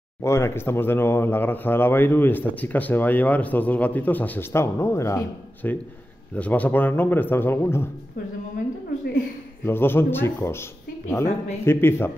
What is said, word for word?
Bueno, aquí estamos de nuevo en la granja de Lavairu y esta chica se va a llevar estos dos gatitos a Sestao, ¿no? Era, sí. sí. ¿Les vas a poner nombre? ¿Sabes alguno? Pues de momento no sé. Los dos son Igual, chicos, ¿vale? Zip y Zap.